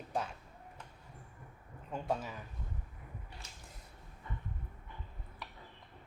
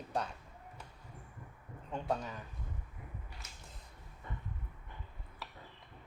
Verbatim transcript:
สิบบาทห้องปังงา